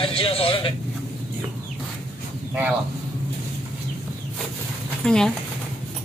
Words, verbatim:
Aja soalnya deh. L. Enggak.